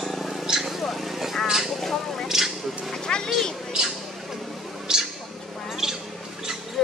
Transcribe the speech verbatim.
à không không đấy Charlie